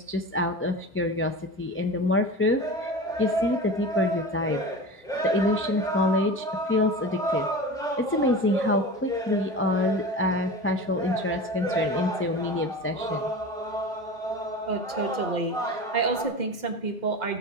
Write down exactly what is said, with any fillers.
just out of curiosity, and the more proof you see, the deeper you dive. The illusion of knowledge feels addictive. It's amazing how quickly all uh, casual interest can turn into a mini obsession. Oh, totally. I also think some people are